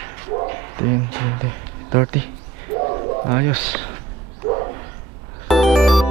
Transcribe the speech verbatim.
ten, twenty, thirty. Ayos.